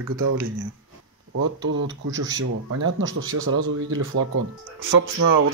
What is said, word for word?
Приготовление. Вот тут вот куча всего. Понятно, что все сразу увидели флакон. Собственно, вот